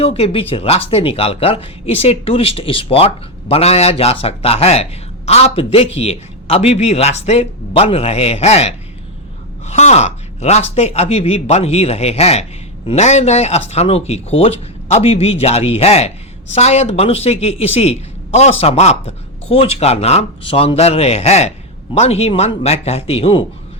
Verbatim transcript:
के बीच रास्ते निकालकर इसे टूरिस्ट स्पॉट बनाया जा सकता है। आप देखिए अभी भी रास्ते बन रहे हैं। हाँ, रास्ते अभी भी बन ही रहे हैं। नए नए स्थानों की खोज अभी भी जारी है। शायद मनुष्य की इसी असमाप्त खोज का नाम सौंदर्य है। मन ही मन मैं कहती हूँ